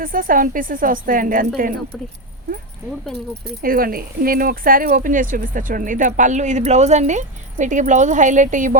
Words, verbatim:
Seven pieces వస్తాయండి అంతే. ఇదిగోండి నేను ఒకసారి ఓపెన్ చేసి చూపిస్తా చూడండి. ఇది పళ్ళు, ఇది బ్లౌజ్ అండి. వీటికి బ్లౌజ్ హైలైట్ ఈ